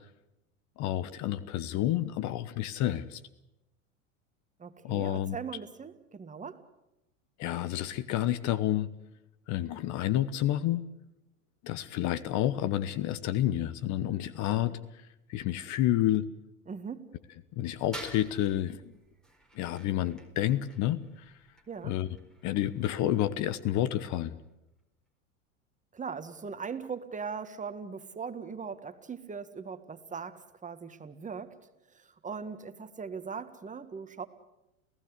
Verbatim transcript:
Auf die andere Person, aber auch auf mich selbst. Okay, erzähl mal 'n Und bisschen genauer. ja, also das geht gar nicht darum, äh, 'n guten Eindruck zu machen. Das vielleicht auch, aber nicht in erster Linie, sondern um die Art, wie ich mich fühle, Mhm. wenn ich auftrete, ja, wie man denkt, ne? Ja. Äh, ja, die bevor überhaupt die ersten Worte fallen. Klar, also so 'n Eindruck, der schon, bevor du überhaupt aktiv wirst, überhaupt was sagst, quasi schon wirkt. Und jetzt hast du ja gesagt, ne, du schau